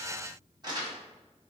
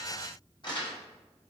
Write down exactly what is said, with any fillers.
(no speech)